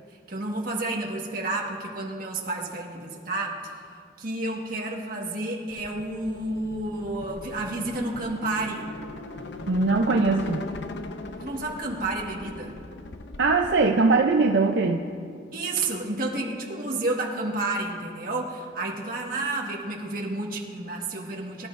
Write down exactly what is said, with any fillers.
que eu não vou fazer ainda, vou esperar, porque quando meus pais vierem me visitar, que eu quero fazer é o... a visita no Campari. Não conheço. Tu não sabe Campari bebida? Ah, sei, Campari bebida, ok. Isso, então tem tipo o museu da Campari, entendeu? Aí tu vai lá ver como é que o vermute nasceu, o vermute